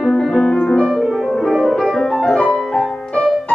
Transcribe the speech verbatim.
(no speech)